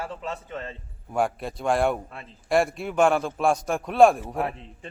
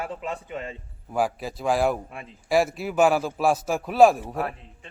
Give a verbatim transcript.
ਤੋਂ ਪਲੱਸ ਚ ਆਇਆ ਜੀ। ਵਾਕਿਆ ਚ ਆਇਆ ਹੋਊ। ਹਾਂਜੀ ਐਤਕੀ ਵੀ ਬਾਰਾਂ ਤੋਂ ਪਲੱਸ ਤਾਂ ਖੁੱਲਾ ਦੇਊ ਫਿਰ। ਹਾਂਜੀ।